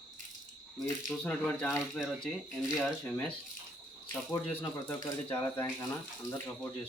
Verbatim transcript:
మీరు చూస్తున్నటువంటి ఛానల్ పేరు వచ్చి ఎన్బిఆర్ షమేష్. సపోర్ట్ చేసిన ప్రతి ఒక్కరికి చాలా థ్యాంక్స్ అన్న. అందరు సపోర్ట్ చేసి